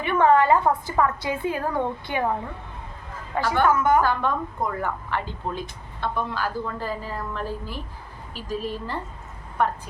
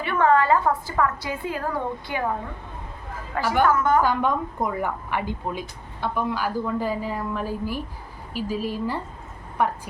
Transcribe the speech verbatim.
ഒരു മാല first purchase ചെയ്ത് നോക്കിയതാണ്. സംഭവം കൊള്ളാം, അടിപൊളി. അപ്പം അതുകൊണ്ട് തന്നെ നമ്മൾ ഇനി ഇതിൽ നിന്ന് പർച്ചേസ്